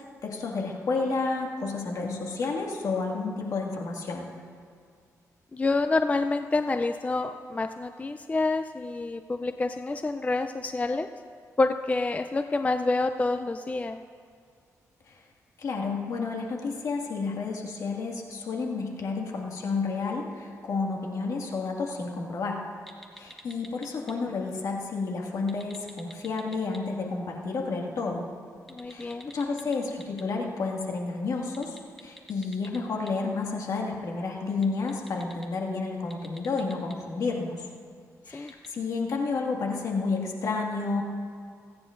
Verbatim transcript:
textos de la escuela, cosas en redes sociales o algún tipo de información. Yo normalmente analizo más noticias y publicaciones en redes sociales porque es lo que más veo todos los días. Claro, bueno, las noticias y las redes sociales suelen mezclar información real con opiniones o datos sin comprobar. Y por eso es bueno revisar si la fuente es confiable antes de compartir o creer todo. Muy bien. Muchas veces los titulares pueden ser engañosos y es mejor leer más allá de las primeras líneas para entender bien el contenido y no confundirnos. Sí. Si en cambio algo parece muy extraño